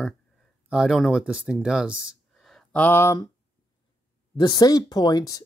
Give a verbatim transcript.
I don't know what this thing does. Um, the save point